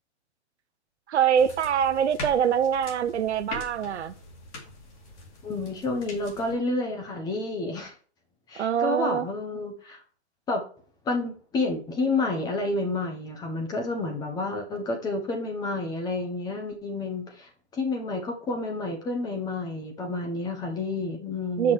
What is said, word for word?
เฮ้ยแต่ไม่ได้เจอกันตั้งงานเป็นไงบ้างอ่ะอืมช่วงนี้เราก็เรื่อยๆอะค่ะลี่ เ ก็แบบเออออแบบมันเปลี่ยนที่ใหม่อะไรใหม่ๆอะค่ะมันก็จะเหมือนแบบว่าเออก็เจอเพื่อนใหม่ๆอะไรอย่างเงี้ยมีใหม่ที่ใหม่ๆครอบครัวใหม่ๆเพื่อนใหม่ๆประมาณเนี้ยค่ะลี่อืมนี่